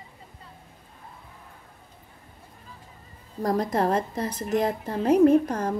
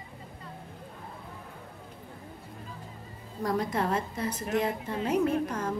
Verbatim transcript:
මම තවත් ආස දෙයක් තමයි මේ පාම